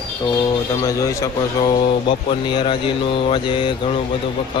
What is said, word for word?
તો તમે જોઈ શકો છો બપોરની હરાજીનું આજે ઘણું બધું બકા